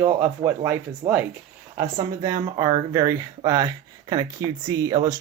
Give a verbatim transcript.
of what life is like. Uh, some of them are very uh, kind of cutesy illustrations.